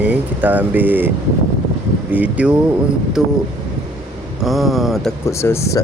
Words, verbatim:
Ni kita ambil video untuk ah takut sesat